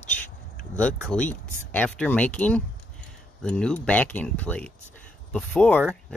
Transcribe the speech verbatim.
the cleats after making the new backing plates. Before,